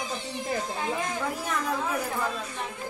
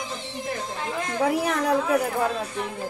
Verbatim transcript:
बढ़िया ललके घर में